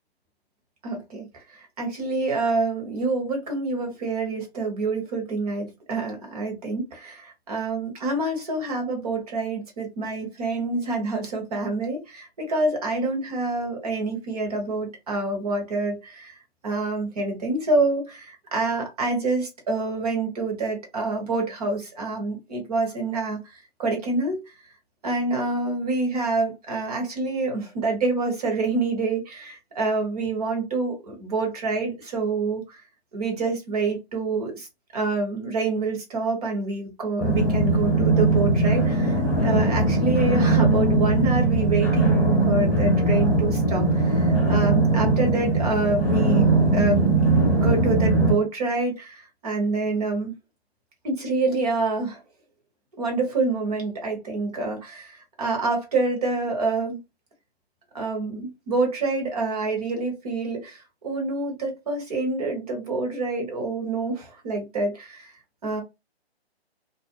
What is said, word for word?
Okay. Actually, uh, you overcome your fear is the beautiful thing. I uh, I think. Um, I'm also have a boat rides with my friends and also family because I don't have any fear about uh, water, um, anything. So uh, I just uh, went to that uh, boat house. Um, it was in uh, Kodaikanal, and uh, we have uh, actually that day was a rainy day. Uh, we want to boat ride, so we just wait to um, rain will stop and we go we can go to the boat ride. Uh, actually about one hour we waiting for that rain to stop. Um, after that uh, we uh, go to that boat ride, and then um, it's really a wonderful moment, I think. Uh, uh, after the uh, um, boat ride, uh, I really feel, oh no, that was ended, the boat ride, oh no, like that. Uh,